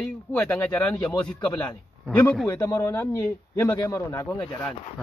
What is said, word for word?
Kuwe ta ngajarani ya mosit kabla ni. Yema kuwe ta marona mnye, yema ke marona ko ngajarani.